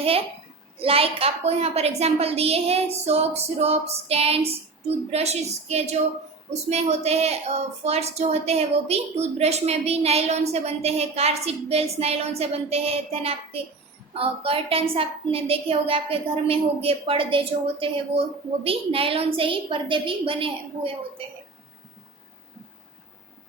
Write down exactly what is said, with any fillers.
है। लाइक आपको यहाँ पर एग्जांपल दिए हैं, सॉक्स, रोप्स, टेंट्स, टूथब्रशेस के जो उसमें होते हैं फर्स जो होते हैं वो भी टूथब्रश में भी नायलॉन से बनते हैं, कार सीट बेल्ट नायलॉन से बनते हैं। दैन आपके कर्टन्स आपने देखे होंगे आपके घर में होंगे, पर्दे जो होते हैं वो वो भी नायलॉन से ही पर्दे भी बने हुए होते हैं।